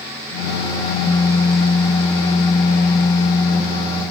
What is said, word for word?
(no speech)